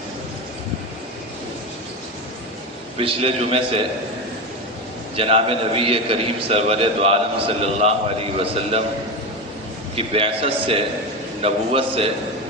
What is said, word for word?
पिछले जुमे से जनाब नबी करीम सरवर दो आलम सल्लल्लाहु अलैहि वसल्लम की बैसत से, नबूवत से